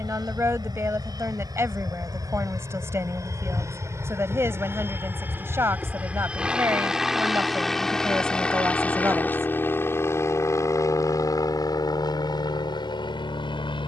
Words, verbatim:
And on the road, the bailiff had learned that everywhere the corn was still standing in the fields, so that his one hundred sixty shocks that had not been carried were nothing in comparison with the losses of others.